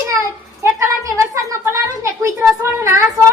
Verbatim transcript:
એક કલાકની વરસાદમાં પલાળું ને કુતરો સોળ ના